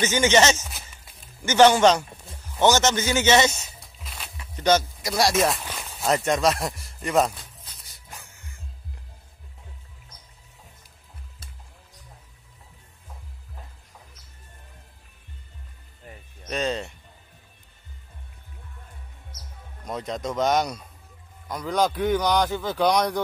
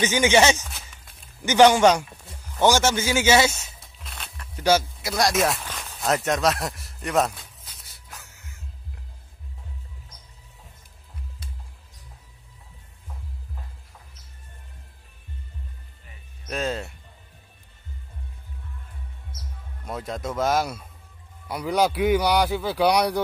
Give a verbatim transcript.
Di sini guys, di bang bang, oh ngetap di sini guys, sudah kena dia, ajar bang, iya bang. Eh, mau jatuh bang, ambil lagi, masih pegangan itu.